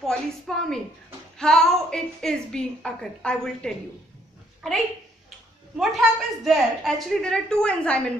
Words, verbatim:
polyspermy. How it is being occurred, I will tell you. Right? What happens there? Actually, there are two enzymes involved.